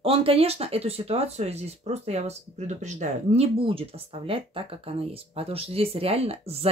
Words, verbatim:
Он, конечно, эту ситуацию здесь, просто я вас предупреждаю, не будет оставлять так, как она есть. Потому что здесь реально за